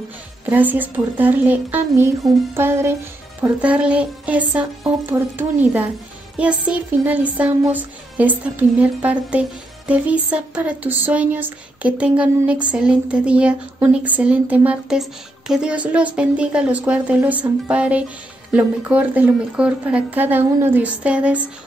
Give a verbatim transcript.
Gracias por darle a mi hijo un padre, por darle esa oportunidad. Y así finalizamos esta primer parte de Visa para tus sueños. Que tengan un excelente día, un excelente martes. Que Dios los bendiga, los guarde, los ampare. Lo mejor de lo mejor para cada uno de ustedes.